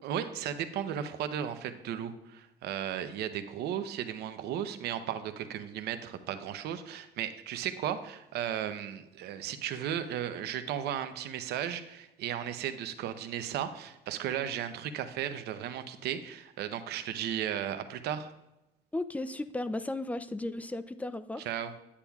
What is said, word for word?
Oui, ça dépend de la froideur en fait de l'eau. Euh, Il y a des grosses, il y a des moins grosses, mais on parle de quelques millimètres, pas grand-chose. Mais tu sais quoi? Euh, euh, si tu veux, euh, je t'envoie un petit message et on essaie de se coordonner ça, parce que là j'ai un truc à faire, je dois vraiment quitter. Euh, donc je te dis euh, à plus tard. Ok, super, bah ça me va. Je te dis aussi à plus tard, au revoir. Ciao.